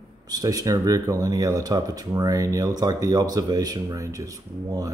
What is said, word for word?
stationary vehicle, any other type of terrain. Yeah, look like the observation range is one.